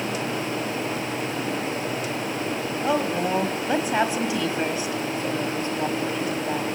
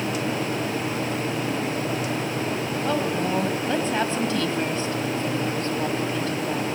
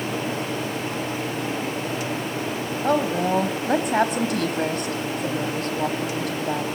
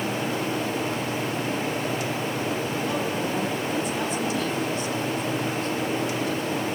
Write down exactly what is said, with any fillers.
Oh well, let's have some tea first.